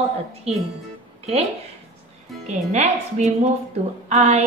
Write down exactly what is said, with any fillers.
a tin. Okay. Okay, next we move to I